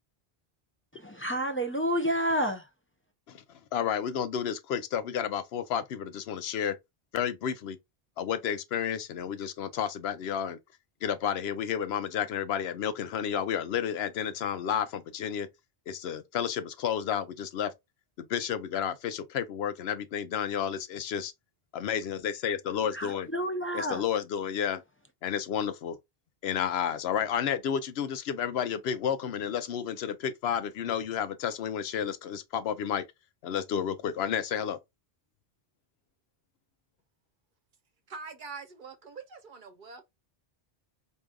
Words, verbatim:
Hallelujah. All right, we're going to do this quick stuff. We got about four or five people that just want to share very briefly uh, what they experienced, and then we're just going to toss it back to y'all and get up out of here. We're here with Mama Jack and everybody at Milk and Honey, y'all. We are literally at dinner time, live from Virginia. It's the fellowship is closed out. We just left the bishop. We got our official paperwork and everything done, y'all. It's it's just amazing. As they say, it's the Lord's doing. Hallelujah. It's the Lord's doing, yeah. And it's wonderful in our eyes. All right, Arnett, do what you do. Just give everybody a big welcome, and then let's move into the pick five. If you know you have a testimony you want to share, let's, let's pop off your mic. And let's do it real quick. Arnett, say hello. Hi, guys. Welcome. We just want to welcome.